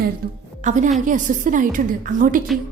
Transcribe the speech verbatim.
അവനാകെ അസ്വസ്ഥനായിട്ടുണ്ട്. അങ്ങോട്ടേക്ക്